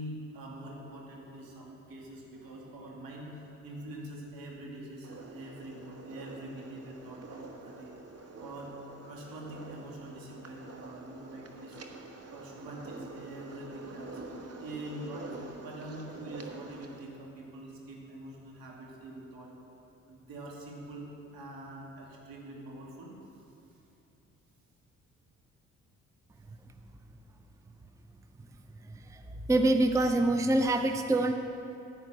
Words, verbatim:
uh, more important in some cases because our mind influences every decision, every mood, every behavior thought throughout the day. Or uh, strengthening emotional discipline, uh, you know, like this uh, strength is everything else in life. But I'm curious, what do you think of people skip emotional habits even thought they are simple and extremely powerful? Maybe because emotional habits don't